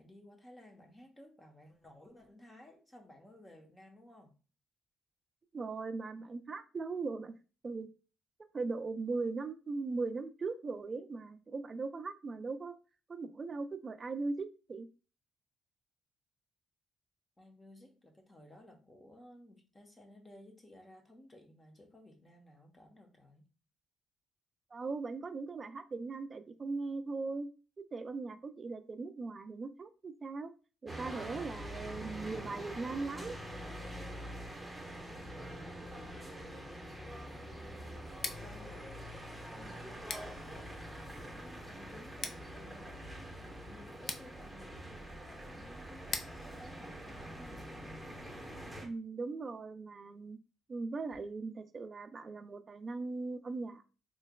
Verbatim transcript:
Đi qua Thái Lan bạn hát trước và bạn nổi bên Thái, xong bạn mới về Việt Nam đúng không? Rồi mà bạn hát lâu rồi, bạn từ chắc phải độ mười năm mười năm trước rồi ấy, mà ủa bạn đâu có hát mà đâu có có nổi đâu, cái thời iMusic thì iMusic là cái thời đó là của ét en ét đê với Tiara thống trị mà, chứ có Việt Nam nào trển đâu trời. đâu vẫn có những cái bài hát Việt Nam, tại chị không nghe thôi. Cái tệp âm nhạc của chị là chị nước ngoài thì nó khác hay sao, người ta hồi đó là nhiều bài Việt Nam lắm. Ừ, đúng rồi mà. Ừ, với lại thật sự là bạn là một tài năng âm nhạc